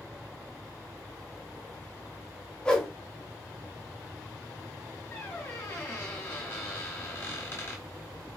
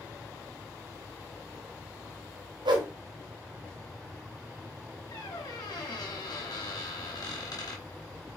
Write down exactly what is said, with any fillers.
(no speech)